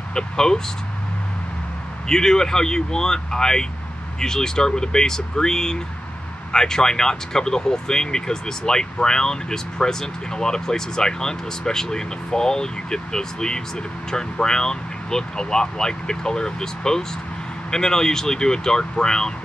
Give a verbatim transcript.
the post. You do it how you want. I usually start with a base of green. I try not to cover the whole thing because this light brown is present in a lot of places I hunt, especially in the fall. You get those leaves that have turned brown and look a lot like the color of this post. And then I'll usually do a dark brown